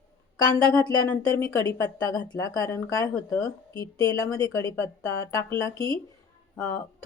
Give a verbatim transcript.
कांदा घातल्यानंतर मी कढीपत्ता घातला, कारण काय होतं की तेलामध्ये कढीपत्ता टाकला की